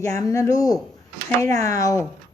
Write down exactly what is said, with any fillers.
ย้ำนะลูกให้เรา